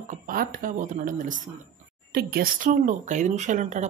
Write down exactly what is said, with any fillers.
ఒక పార్ట్ కాబోతున్నాడని తెలుస్తుంది. అంటే గెస్ట్ రోల్లో ఒక ఐదు నిమిషాలు ఉంటాడా,